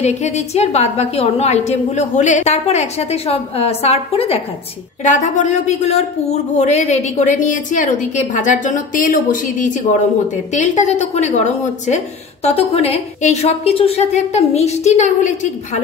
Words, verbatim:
রেখে দিচ্ছি আর বাদ বাকি অন্য আইটেম গুলো হলে তারপর একসাথে সব সার্ভ করে দেখাচ্ছি। রাধা বল্লভী গুলোর পুর ভরে রেডি করে নিয়েছি আর ওদিকে ভাজার জন্য তেলও বসিয়ে দিয়েছি গরম হতে। তেলটা যতক্ষণে গরম হচ্ছে ততক্ষণে এই সবকিছুর সাথে একটা মিষ্টি না হলে ঠিক ভালো